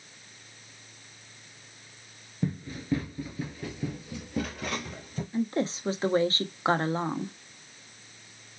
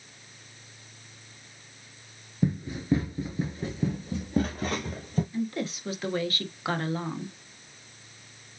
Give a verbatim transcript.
And this was the way she got along.